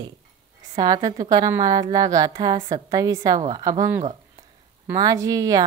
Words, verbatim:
सात तुकाराम महाराजला गाथा सत्ताविसावा अभंग. माझी या